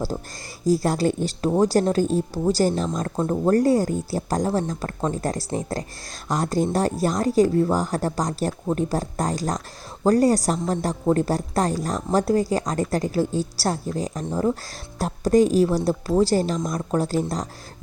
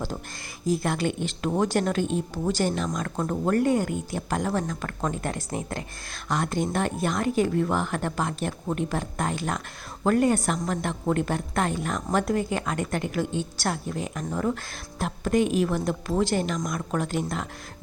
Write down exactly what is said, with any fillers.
ಈಗಾಗಲೇ ಎಷ್ಟೋ ಜನರು ಈ ಪೂಜೆಯನ್ನು ಮಾಡಿಕೊಂಡು ಒಳ್ಳೆಯ ರೀತಿಯ ಫಲವನ್ನು ಪಡ್ಕೊಂಡಿದ್ದಾರೆ ಸ್ನೇಹಿತರೆ. ಆದ್ದರಿಂದ ಯಾರಿಗೆ ವಿವಾಹದ ಭಾಗ್ಯ ಕೂಡಿ ಬರ್ತಾ ಇಲ್ಲ, ಒಳ್ಳೆಯ ಸಂಬಂಧ ಕೂಡಿ ಬರ್ತಾ ಇಲ್ಲ, ಮದುವೆಗೆ ಅಡೆತಡೆಗಳು ಹೆಚ್ಚಾಗಿವೆ ಅನ್ನೋರು ತಪ್ಪದೇ ಈ ಒಂದು ಪೂಜೆಯನ್ನು ಮಾಡ್ಕೊಳ್ಳೋದ್ರಿಂದ